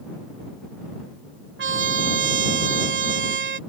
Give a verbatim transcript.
(no speech)